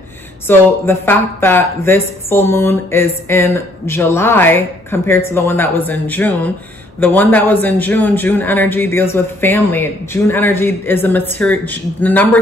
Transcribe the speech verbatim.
So the fact that this full moon is in July compared to the one that was in June, the one that was in June, June energy deals with family. June energy is a material, the number